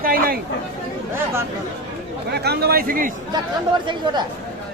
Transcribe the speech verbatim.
চাই নাই কান্দবাড়ি শিখিস কান্দবাড়ি শিখিস ওটা